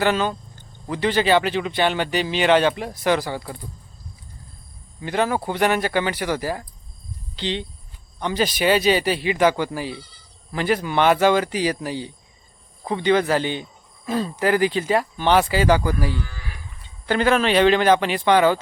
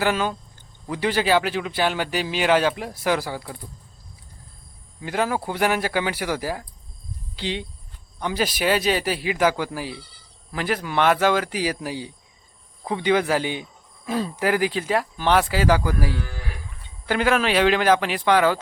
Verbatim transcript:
मित्रांनो, उद्योजक हे आपल्या यूट्यूब चॅनलमध्ये मी राज आपलं सहर स्वागत करतो. मित्रांनो, खूप जणांच्या कमेंट्स येत होत्या की आमच्या शेळ्या जे आहे ते हिट दाखवत नाही आहे, म्हणजेच माझावरती येत नाही आहे. खूप दिवस झाले तरी देखील त्या मास काही दाखवत नाही आहे. तर मित्रांनो, ह्या व्हिडिओमध्ये आपण हेच पाहणार आहोत